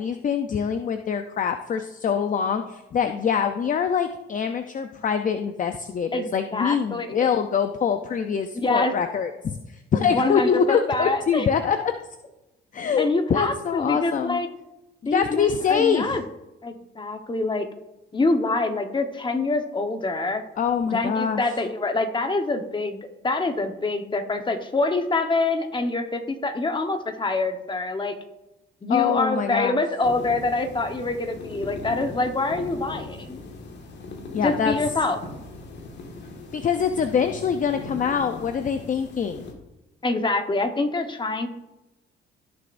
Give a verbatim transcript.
We've been dealing with their crap for so long that, yeah, we are like amateur private investigators. Exactly. Like, we will go pull previous yes. court records. Like, one hundred percent. We will do that. And you pass so because, awesome. Like, you have to be safe. Exactly. Like, you lied. Like, you're ten years older. Oh my gosh. Then you said that you were, like, that is a big, that is a big difference. Like, forty-seven and you're fifty-seven. You're almost retired, sir. Like, you oh are very gosh. much older than I thought you were going to be. Like, that is, like, why are you lying? Yeah, Just that's... be yourself. Because it's eventually going to come out. What are they thinking? Exactly. I think they're trying